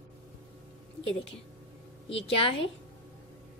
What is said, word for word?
ये देखें, ये क्या है,